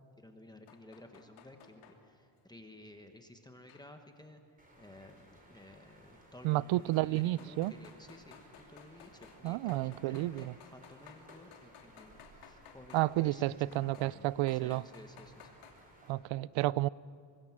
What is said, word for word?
tira a indovinare, quindi le grafiche sono vecchie, quindi ri risistemano le grafiche. E, e ma tutto dall'inizio? Sì, sì, tutto dall'inizio. Ah, incredibile. Fatto meglio, e quindi... Ah, quindi stai aspettando che esca quello? Sì, sì, sì, sì, sì. Ok, però comunque